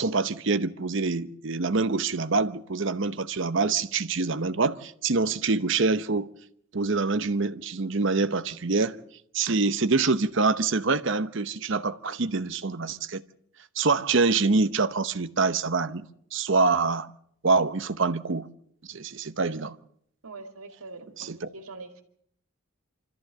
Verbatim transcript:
particulière de poser les, la main gauche sur la balle, de poser la main droite sur la balle si tu utilises la main droite. Sinon, si tu es gaucher, il faut poser la main d'une d'une manière particulière. C'est deux choses différentes. Et c'est vrai quand même que si tu n'as pas pris des leçons de basket, soit tu es un génie et tu apprends sur le tas et ça va aller, soit, waouh, il faut prendre des cours. C'est pas évident. Ouais, c'est vrai que j'en ai